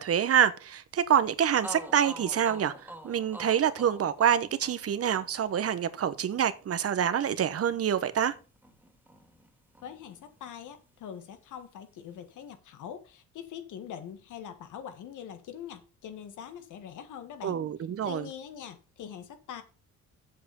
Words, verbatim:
Thuế ha. Thế còn những cái hàng Ờ, xách tay thì ờ, sao nhỉ? ờ, ờ, Mình ờ, thấy là ờ. thường bỏ qua những cái chi phí nào so với hàng nhập khẩu chính ngạch mà sao giá nó lại rẻ hơn nhiều vậy ta? Với hàng xách tay á, thường sẽ không phải chịu về thuế nhập khẩu, cái phí kiểm định hay là bảo quản như là chính ngạch, cho nên giá nó sẽ rẻ hơn đó bạn. Ừ, đúng Tuy rồi. nhiên á nha, thì hàng xách tay